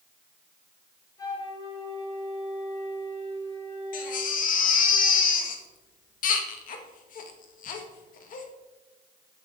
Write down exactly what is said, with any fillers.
(no speech)